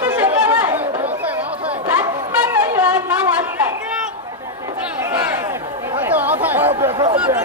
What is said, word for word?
谢谢各位。来，班人员拿完。再往后退。再往后退。